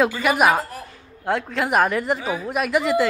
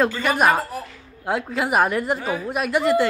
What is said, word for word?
Quý khán giả, đấy, quý khán giả đến rất cổ vũ cho anh rất nhiệt tình.